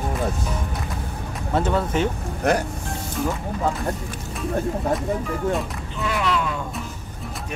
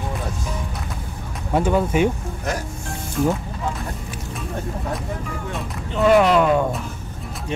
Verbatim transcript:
만져봐도 돼요? 네? 이거? 만져봐도 되고요. 아.